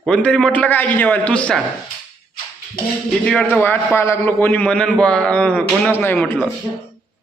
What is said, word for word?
कोणतरी म्हटलं का आजी जेवायला तूच सांग. किती वेळ तर वाट पाहा लागलो कोणी म्हणन बा कोणच नाही म्हटलं.